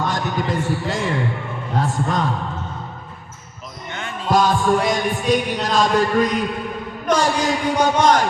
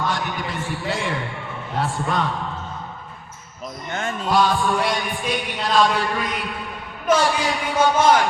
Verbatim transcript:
ating defensive player. That's wrong. Pasuel is taking another three. No guilty, bye-bye.